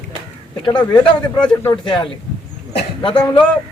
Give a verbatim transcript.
ఇక్కడ వేదావతి ప్రాజెక్ట్ ఒకటి చేయాలి. గతంలో